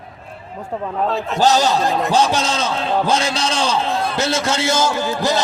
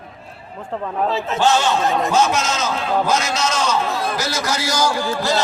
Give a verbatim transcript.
मुस्तफा नारा वाह वाह वाह वाह बेल खड़ियो